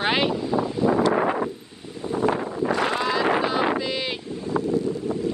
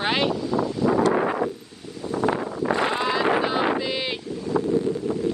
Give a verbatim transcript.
right?